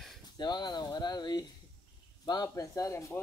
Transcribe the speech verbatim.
Se van a enamorar y van a pensar en vos.